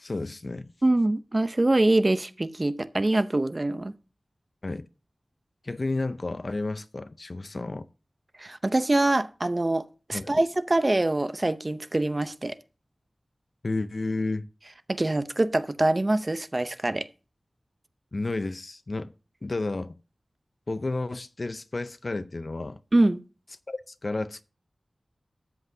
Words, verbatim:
そうですね。うん。あ、すごいいいレシピ聞いた。ありがとうございます。はい。逆になんかありますか、千穂さんは。私は、あの、スパはい。イスカレーを最近作りまして。へえ、あきらさん作ったことありますスパイスカレないです。な、ただ、僕の知ってるスパイスカレーっていうのは、ー？うん。スパイスからつ